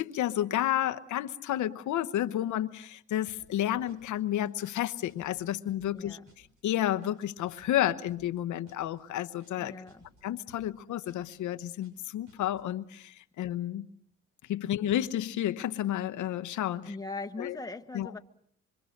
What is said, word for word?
gibt ja sogar ganz tolle Kurse, wo man das lernen kann, mehr zu festigen. Also, dass man wirklich Ja, eher wirklich drauf hört in dem Moment auch. Also, da gibt's ja. ganz tolle Kurse dafür, die sind super und, ähm, die bringen richtig viel. Kannst ja mal, äh, schauen. Ja, ich muss halt echt mal Ja. so was